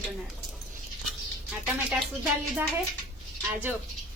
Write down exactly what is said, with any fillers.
બનાવી. આ ટમેટા સુધારી લીધા હે. આ જો